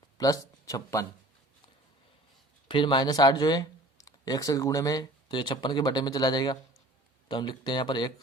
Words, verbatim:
plus छप्पन, फिर minus आठ जो है एक से गुणे में तो ये छप्पन के बटे में चला जाएगा, तो हम लिखते हैं यहाँ पर एक